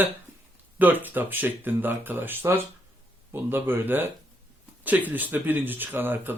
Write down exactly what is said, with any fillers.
dört kitap şeklinde arkadaşlar. Bunda böyle çekilişte birinci çıkan arkadaşlar